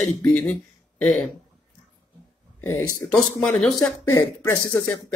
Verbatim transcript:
Série B, né? É, é, eu torço que o Maranhão se recupere, que precisa se recuperar.